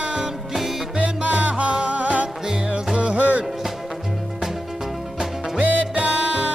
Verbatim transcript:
Deep in my heart there's a hurt.